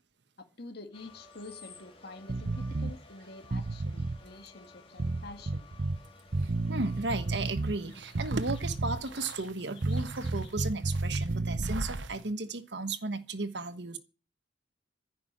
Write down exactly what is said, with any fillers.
Up to the each person to find the significance in their action, relationships, and passion. Hmm, right, I agree. And work is part of the story, a tool for purpose and expression, but the essence of identity comes when actually values